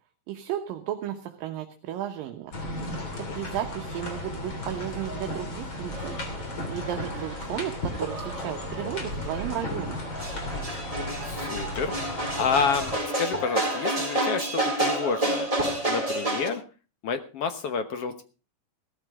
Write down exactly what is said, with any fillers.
И все это удобно сохранять в приложениях. Такие записи могут быть полезны для других людей и даже для ученых, которые изучают природу в твоем районе. Супер. А скажи, пожалуйста, если замечаешь что-то тревожное, например, ма- массовое пожелтение